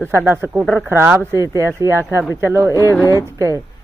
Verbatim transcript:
ਸਾਡਾ ਸਕੂਟਰ ਖਰਾਬ ਸੀ ਤੇ ਅਸੀਂ ਆਖਿਆ ਵੀ ਚਲੋ ਇਹ ਵੇਚ ਕੇ